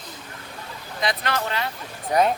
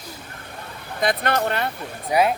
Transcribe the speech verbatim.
That's not what happens, right?